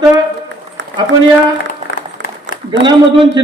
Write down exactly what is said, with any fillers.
आपण या गणामधून